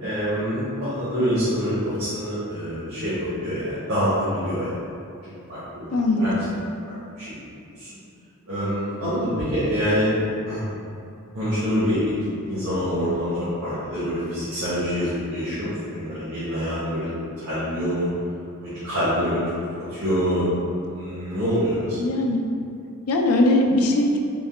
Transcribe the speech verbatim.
Emm, bazen de böyle insanın böyle kafasını, eee, şey yapabiliyor yani, dağıtabiliyor yani. Çok farklı, Hı her hı. sabah farklı bir şey düşünüyorsun. Emm, anladım. Peki, yani, sonuçta böyle bir gittiğin zaman o ortamda, o partide böyle fiziksel bir şey yaş yaşıyor musun? Böyle, hani, elin ayağın böyle terliyor mu? Böyle kalbin öyle tut tut atıyor mu? Imm, ne oluyor mesela? Yani. Yani, öyle bir şey